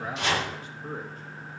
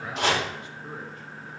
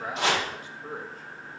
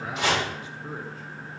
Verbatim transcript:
Craft and courage.